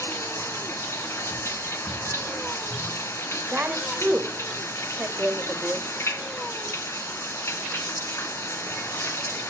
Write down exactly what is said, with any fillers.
That is true, said Winnie the Pooh.